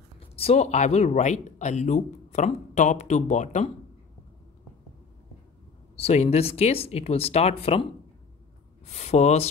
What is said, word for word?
So I will write a loop from top to bottom. So in this case, it will start from first